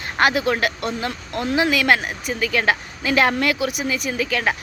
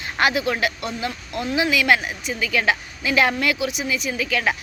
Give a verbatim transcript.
അതുകൊണ്ട് ഒന്നും ഒന്നും നീ ചിന്തിക്കേണ്ട. നിൻ്റെ അമ്മയെക്കുറിച്ച് നീ ചിന്തിക്കേണ്ട.